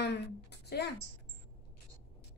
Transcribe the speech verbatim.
Um, so yeah.